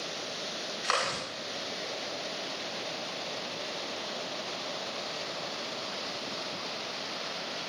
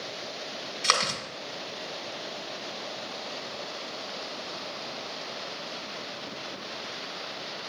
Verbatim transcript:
(no speech)